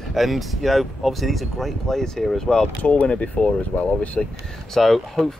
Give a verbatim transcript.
And, you know, obviously these are great players here as well. Tour winner before as well, obviously. So hopefully